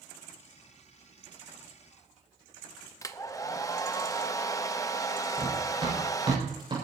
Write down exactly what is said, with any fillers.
(no speech)